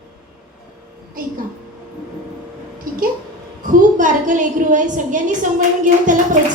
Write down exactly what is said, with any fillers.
ऐका, ठीक आहे? खूप बारकं लेकरू आहे, सगळ्यांनी सांभाळून घेऊन त्याला प्रोत्साहन